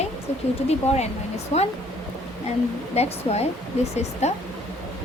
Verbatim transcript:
So q to the power n minus one, and that's why this is the